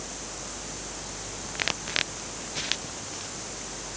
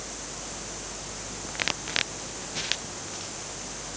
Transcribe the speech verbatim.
(no speech)